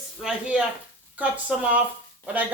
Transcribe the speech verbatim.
right here, cut some off, but I got